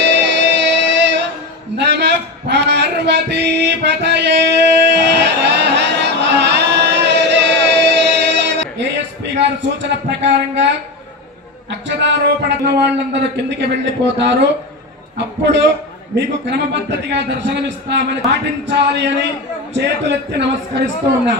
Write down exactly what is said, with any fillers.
नमः पार्वती पतये ఏఎస్పీ గారి సూచన ప్రకారంగా అక్షరారోపణ వాళ్ళందరూ కిందికి వెళ్ళిపోతారు. అప్పుడు మీకు క్రమ పద్ధతిగా దర్శనమిస్తామని పాటించాలి అని చేతులెత్తి నమస్కరిస్తూ ఉన్నా.